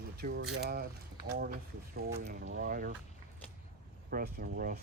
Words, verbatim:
The tour guide, artist, historian, and writer, Preston Russell.